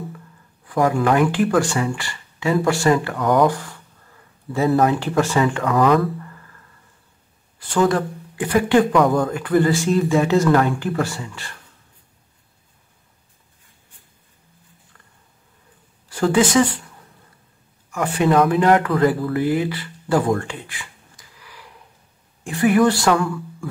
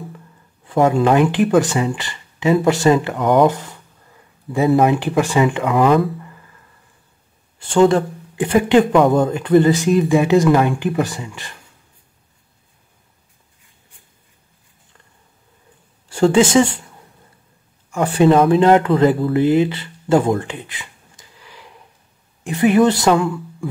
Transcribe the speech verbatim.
for ninety percent, ten percent off, then ninety percent on. So the effective power it will receive, that is ninety percent. So this is a phenomena to regulate the voltage. If you use some